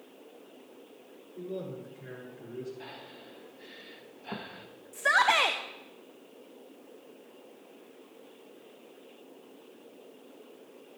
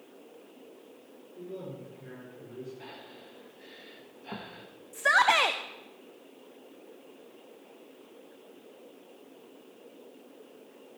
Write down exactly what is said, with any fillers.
eleventh character is... Stop it!